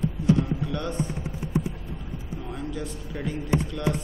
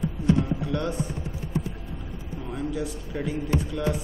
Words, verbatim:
uh, class. Now I'm just creating this class